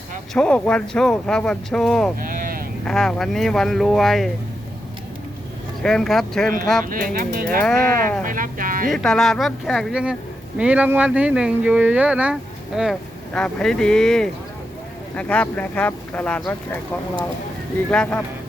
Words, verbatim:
โชควันโชคครับวันโชคอ่าวันนี้วันรวยเชิญครับเชิญครับนี่เออที่ตลาดวัดแขกยังไงมีรางวัลที่หนึ่งอยู่เยอะนะเออจับให้ดีนะครับนะครับตลาดวัดแขกของเราอีกแล้วครับ